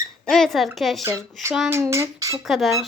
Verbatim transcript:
Evet arkadaşlar şu anlık bu kadar.